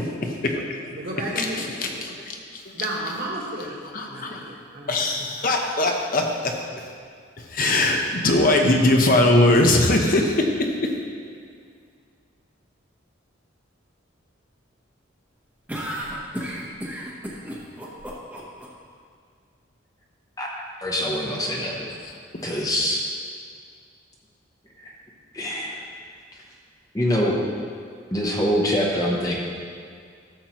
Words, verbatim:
Go back in. Nah, my mama said, Dwight can give final words. First, I wasn't gonna say nothing because, you know, this whole chapter, I'm thinking,